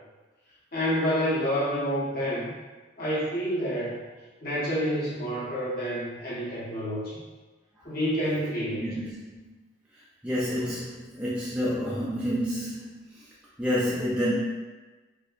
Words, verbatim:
And when I learn about them, I feel that nature is smarter than any technology we can create. Yes. Yes, it's it's the it's yes it then